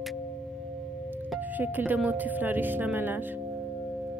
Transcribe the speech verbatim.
Şu şekilde motifler, işlemeler.